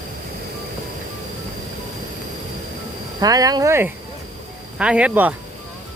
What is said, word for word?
หายังเฮ้ยหาเฮ็ดบ่